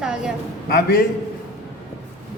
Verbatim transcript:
आ गया अभी